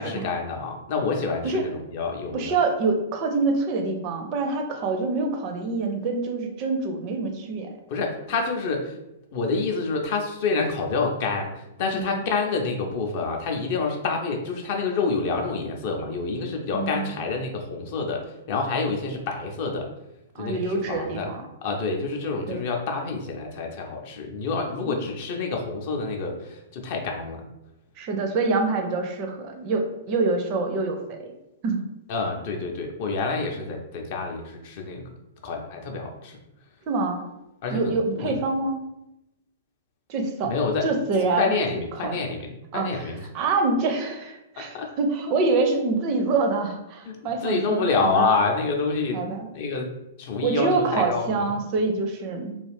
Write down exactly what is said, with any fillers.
是干的啊。那我喜欢吃这种比较油不是的。要有靠近那个脆的地方，不然它烤就没有烤的意义啊，你跟就是蒸煮没什么区别。不是，它就是我的意思，就是它虽然烤的要干，但是它干的那个部分啊，它一定要是搭配，就是它那个肉有两种颜色嘛，有一个是比较干嗯，柴的那个红色的，然后还有一些是白色的，就啊，那个脂有油脂的肪的那种。啊，对，就是这种就是对，要搭配起来才才好吃。你要如果只吃那个红色的那个就太干了。是的，所以羊排比较适合，又又有瘦又有肥。呃，对对对，我原来也是在在家里也是吃那个烤羊排，特别好吃，是吗？而且有有配很贵。方吗？就没有在早就孜饭店里面，饭然烤店里面，饭啊店里面啊！你这，我以为是你自己做的，我还想说，自己弄不了好吧，啊，那个东西好的，那个厨艺我只有要求太高了。烤箱，所以就是。